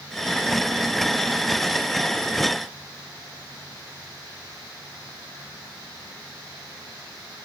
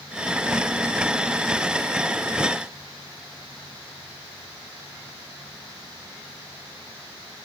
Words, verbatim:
(no speech)